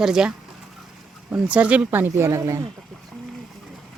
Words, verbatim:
सरजा पण सरजा भी पाणी पिया लागलाय.